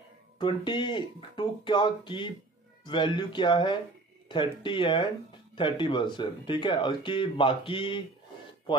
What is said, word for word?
Twenty two का की value क्या है, थर्टी एंड थर्टी परसेंट, ठीक है। और कि बाकी